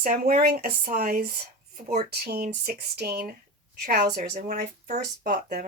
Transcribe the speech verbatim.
So I'm wearing a size fourteen, sixteen trousers, and when I first bought them,